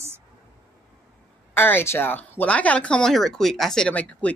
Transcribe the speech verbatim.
All right, y'all. Well, I got to come on here real quick. I said to make it quick.